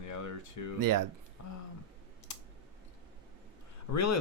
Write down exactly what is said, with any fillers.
the other two. Yeah. Um, I really